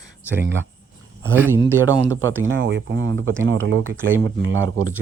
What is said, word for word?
சரிங்களா. அதாவது இந்த இடம் வந்து பார்த்திங்கன்னா எப்போவுமே வந்து பார்த்திங்கன்னா ஓரளவுக்கு கிளைமேட் நல்லாயிருக்கும். ஒரு